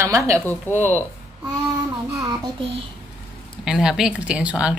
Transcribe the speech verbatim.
Kamar nggak bobo? Ah, main H P deh. Main H P kerjain soal